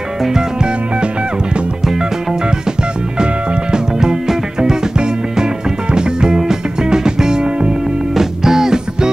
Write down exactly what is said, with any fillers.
(no speech)